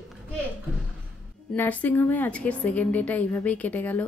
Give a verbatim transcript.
নার্সিংহোমে আজকের second data এইভাবেই কেটে গেল।